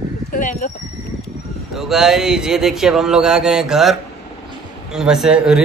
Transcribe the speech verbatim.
ले लो। तो गाइस ये देखिए अब हम लोग आ गए घर। वैसे